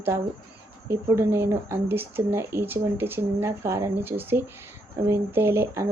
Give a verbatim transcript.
తావు. ఇప్పుడు నేను అందిస్తున్న ఇటువంటి చిన్న కారాన్ని చూసి వింతేలే అను